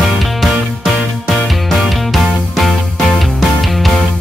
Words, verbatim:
(no speech)